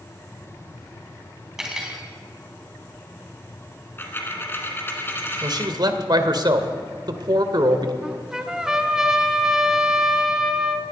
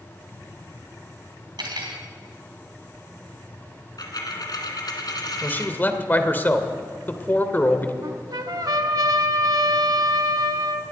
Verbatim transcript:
When she was left by herself, the poor girl began